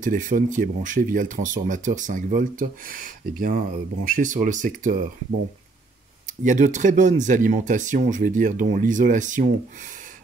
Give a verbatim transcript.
téléphone qui est branché via le transformateur cinq volts, eh bien, euh, branché sur le secteur. Bon, il y a de très bonnes alimentations, je vais dire, dont l'isolation